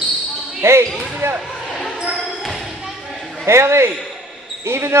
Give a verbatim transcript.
Hey, even though, Haley, even though